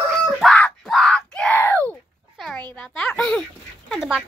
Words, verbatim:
Fuck, fuck you! Sorry about that. Had the box.